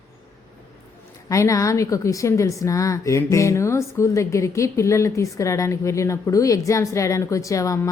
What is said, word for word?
అయినా మీకు ఒక విషయం తెలుసునా, నేను స్కూల్ దగ్గరికి పిల్లల్ని తీసుకురావడానికి వెళ్ళినప్పుడు ఎగ్జామ్స్ రాయడానికి వచ్చావా అమ్మ